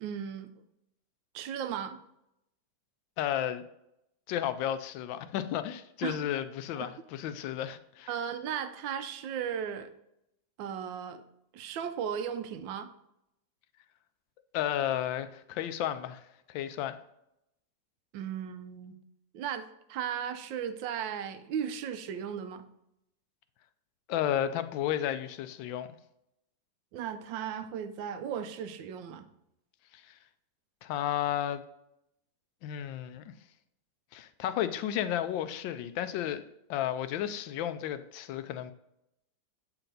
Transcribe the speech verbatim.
嗯，吃的吗？呃，最好不要吃吧，就是不是吧？不是吃的。呃，那它是呃生活用品吗？呃，可以算吧，可以算。嗯，那它是在浴室使用的吗？呃，它不会在浴室使用，那它会在卧室使用吗？它，嗯，它会出现在卧室里，但是呃，我觉得使用这个词可能